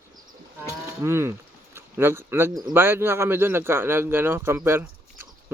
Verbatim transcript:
Ah. Mm. Nag nagbayad nga kami doon, nag nag ano, camper.